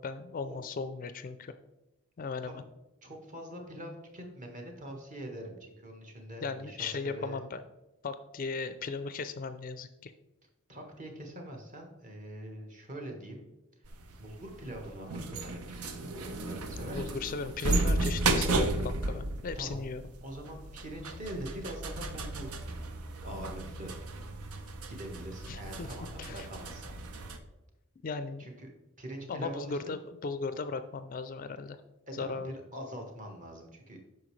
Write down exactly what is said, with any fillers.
Ben olmazsa olmuyor çünkü. Hemen hemen. Ama çok fazla pilav tüketmemeni tavsiye ederim. Çünkü onun içinde Yani şey nişasta ve yapamam ben. Tak diye pilavı kesemem ne yazık ki. tak diye kesemezsen eee, şöyle diyeyim. Bulgur pilavını önerebilirim. Bulgur seversen. Bulgur severim. Pilavın her çeşidini severim kanka ben. Hepsini Tamam. yiyorum. O zaman pirinç değil de biraz daha bulgur ağırlıklı gidebilirsin. Eğer tamamen bırakamazsan. Yani Çünkü pirinç ama pilavının içinde bulgurda bulgurda bırakmam lazım herhalde. e tabii Zararlı. bir azaltman lazım. Çünkü